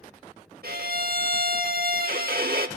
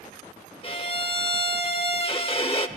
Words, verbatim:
(no speech)